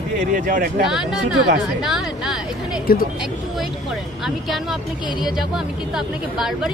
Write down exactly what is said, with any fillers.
এড়িয়ে যাওয়ার একটা সুযোগ আছে। না না, এখানে একটু ওয়েট করেন। আমি কেন আপনাকে এড়িয়ে যাব? আমি কিন্তু আপনাকে বারবার